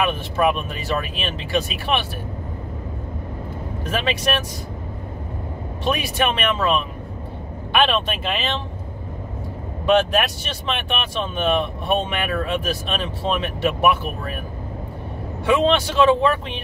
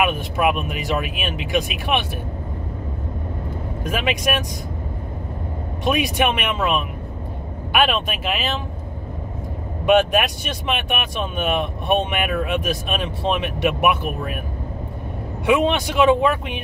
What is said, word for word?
out of this problem that he's already in because he caused it. Does that make sense? Please tell me I'm wrong. I don't think I am. But that's just my thoughts on the whole matter of this unemployment debacle we're in. Who wants to go to work when you